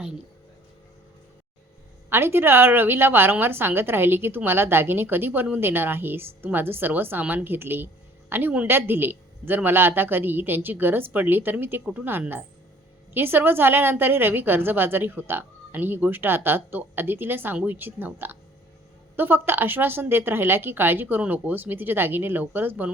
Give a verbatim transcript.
राहिली आणि ती रवीला वारंवार सांगत राहिली की तू मला दागिने कधी बनवून देणार आहेस, तू माझं सर्व सामान घेतले आणि हुंड्यात दिले, जर मला आता कधी त्यांची गरज पडली तर मी ते कुठून आणणार. हे सर्व झाल्यानंतरही रवी कर्जबाजारी होता आणि ही गोष्ट आता तो अदितीला सांगू इच्छित नव्हता. तो फक्त आश्वासन देत राहिला की काळजी करू नकोस, मी तुझे दागिने लवकरच बनवून